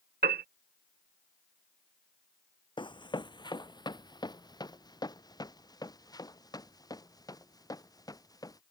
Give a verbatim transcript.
(no speech)